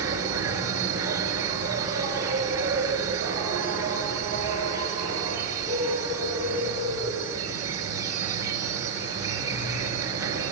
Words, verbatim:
(no speech)